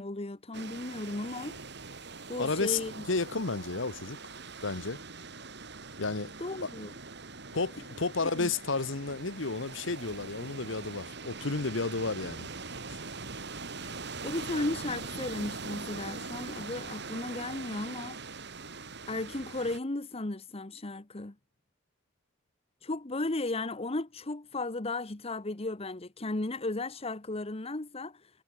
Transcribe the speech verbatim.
oluyor tam bilmiyorum ama bu arabeske şey... yakın bence ya o çocuk bence. Yani pop pop arabesk tarzında ne diyor ona bir şey diyorlar ya, onun da bir adı var. O türün de bir adı var yani. O bir tane şarkı söylemişti mesela. Şu an adı aklıma gelmiyor ama Erkin Koray'ın da sanırsam şarkı. Çok böyle yani ona çok fazla daha hitap ediyor bence. Kendine özel şarkılarındansa